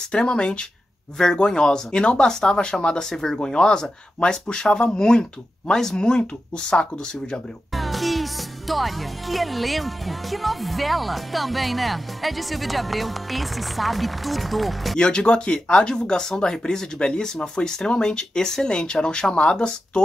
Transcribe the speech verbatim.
extremamente vergonhosa. E não bastava a chamada ser vergonhosa, mas puxava muito, mas muito, o saco do Silvio de Abreu. Que história, que elenco, que novela também, né? É de Silvio de Abreu, esse sabe tudo. E eu digo aqui, a divulgação da reprise de Belíssima foi extremamente excelente, eram chamadas todas